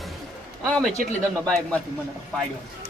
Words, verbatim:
અમે કેટલી દમનો બાઈક માંથી મને પાડ્યો